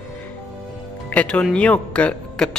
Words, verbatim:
Etoniocca